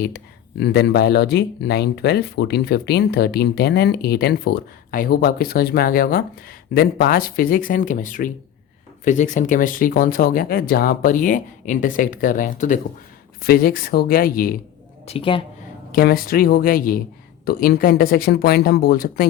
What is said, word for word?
eight. Then biology nine, twelve, fourteen, fifteen, thirteen, ten and eight and four. I hope आपके समझ में आ गया होगा. देन पांच physics and chemistry. Physics and chemistry कौन सा हो गया जहाँ पर ये इंटरसेक्ट कर रहे हैं. तो देखो फिजिक्स हो गया ये, ठीक है, केमिस्ट्री हो गया ये, तो इनका इंटरसेक्शन पॉइंट हम बोल सकते हैं